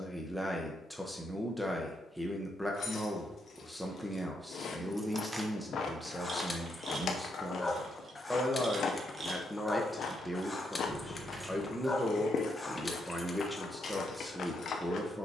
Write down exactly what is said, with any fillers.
He lay tossing all day, hearing the black mole or something else, and all these things and himself saying, "Go hello," and at night he'll hear his cottage. Open the door and you'll find Richard's dog asleep before the fire.